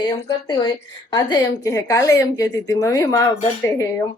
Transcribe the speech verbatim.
એમ કરતી હોય, આજે એમ કે કાલે એમ કહેતી હતી મમ્મી મારો બર્થડે હે એમ.